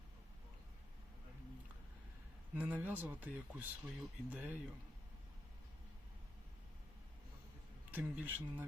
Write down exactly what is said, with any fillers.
Не нав'язувати якусь свою ідею, тим більше не нав'язувати